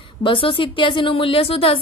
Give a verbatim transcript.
બસો સિત્યાસી નું મૂલ્ય શોધાશે